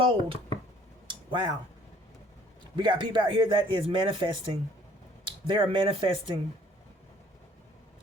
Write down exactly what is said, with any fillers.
fold. Wow. We got people out here that is manifesting. They are manifesting